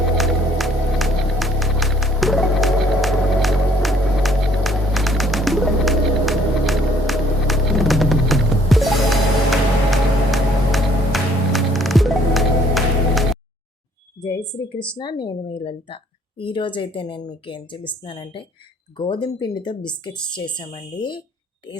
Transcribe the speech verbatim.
జై శ్రీకృష్ణ. నేను మీ లలిత. ఈరోజైతే నేను మీకు ఏం చూపిస్తున్నానంటే గోధుమ పిండితో బిస్కెట్స్ చేసామండి.